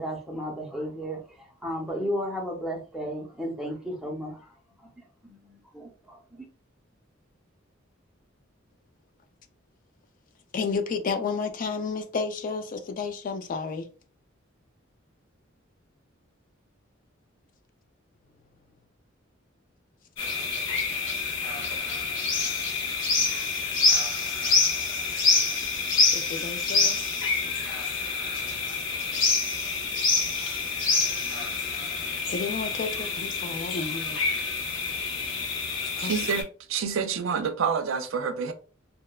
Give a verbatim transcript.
apologize for my behavior. Um, but you all have a blessed day, and thank you so much. Can you repeat that one more time, Miss Daisha, Sister Daisha? I'm sorry. Sister Daisha? Did anyone touch her? I'm sorry, I didn't hear. She said she said she wanted to apologize for her behavior.